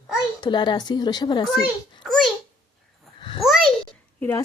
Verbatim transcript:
తులారాశి, వృషభ రాశి. ఈ రాశి